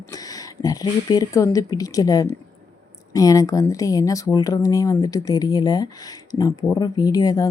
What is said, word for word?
நிறைய பேருக்கு வந்து பிடிக்கலை. எனக்கு வந்துட்டு என்ன சொல்கிறதுனே வந்துட்டு தெரியலை. நான் போடுற வீடியோ ஏதாவது